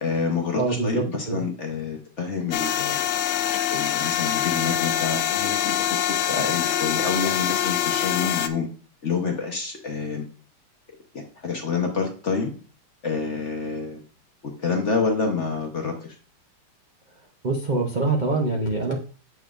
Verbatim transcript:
آآ ما آه جرّبتش طيب بالضبط كده. مثلًا آآ تفهّم ال ال مثلًا المدير هناك إن أنت ممكن تاخد shift أقل شوية أو يعني مثلًا تشتغل يوم ويوم، اللي هو ما يبقاش آآ يعني حاجة شغلانة part time آآ والكلام ده والّا ما جرّبتش؟ بُص، هو بصراحة طبعًا يعني أنا